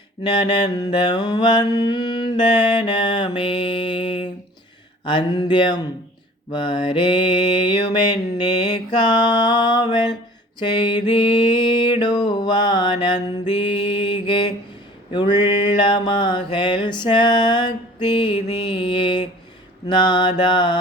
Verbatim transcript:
നനന്ദം വന്ദനമേ. അന്ത്യം വരെയുമെന്നെ കാവൽ ചെയ്തിടുവാനന്തികെ ഉള്ള മഹൽ ശക്തി നീയേ നാദാ.